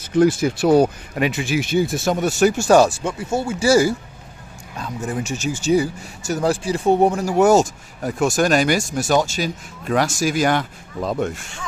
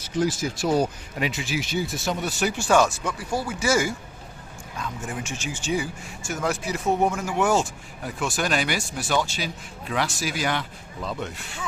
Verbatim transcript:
exclusive tour and introduce you to some of the superstars. But before we do, I'm going to introduce you to the most beautiful woman in the world. And of course her name is Miss Orchin Gracivia Labou.